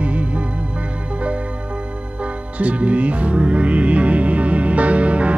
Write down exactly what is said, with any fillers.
to be free.